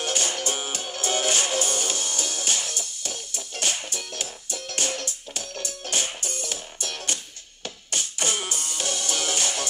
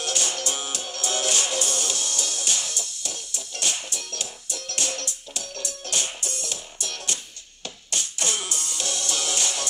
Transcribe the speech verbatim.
(no speech)